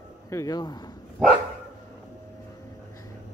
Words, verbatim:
Here we go.